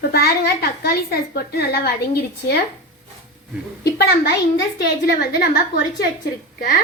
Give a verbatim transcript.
இப்போ பாருங்க தக்காளி சாஸ் போட்டு நல்லா வதங்கிருச்சு. இப்போ நம்ம இந்த ஸ்டேஜ்ல வந்து நம்ம பொரிச்சு வச்சிருக்க